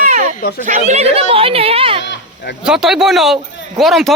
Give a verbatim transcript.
যতই বই নয় গরম